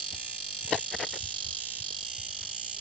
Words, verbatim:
(no speech)